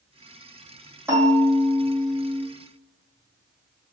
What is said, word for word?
(no speech)